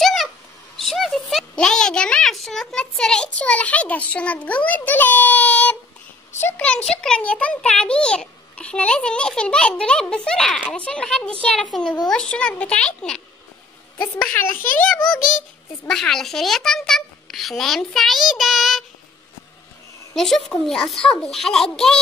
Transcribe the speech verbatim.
شنط. شنط الست. لا يا جماعة الشنط ما اتسرقتش ولا حاجة، الشنط جوه الدولاب. شكرا شكرا يا طنط عبير، احنا لازم نقفل بقى الدولاب بسرعة علشان محدش يعرف ان جواه الشنط بتاعتنا. تصبح على خير يا بوجي. تصبح على خير يا طمطم. احلام سعيدة. نشوفكم يا اصحابي الحلقة الجاية.